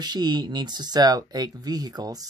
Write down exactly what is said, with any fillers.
She needs to sell eight vehicles.